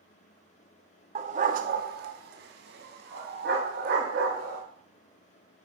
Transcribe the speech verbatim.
(no speech)